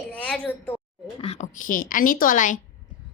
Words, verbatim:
แล้วดูตัวอ่ะโอเคอันนี้ตัวอะไร